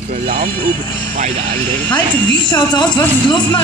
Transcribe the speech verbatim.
Verland over de spijden eigenlijk. Hij, wie zat dat? Wat is los maar